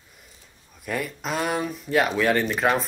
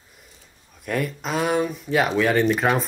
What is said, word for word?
Okay, um, yeah, we are in the ground